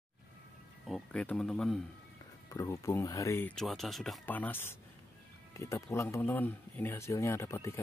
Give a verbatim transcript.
Oke teman-teman, berhubung hari cuaca sudah panas, kita pulang teman-teman. Ini hasilnya dapat tiga